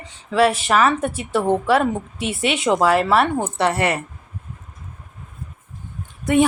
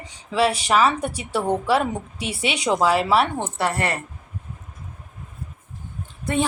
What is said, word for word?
वह शांत चित्त होकर मुक्ति से शोभायमान होता है। तो